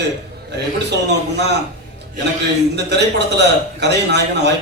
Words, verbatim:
எப்படி சொல்லணும் அப்படின்னா, எனக்கு இந்த திரைப்படத்துல கதையை நாயகன வாய்ப்பு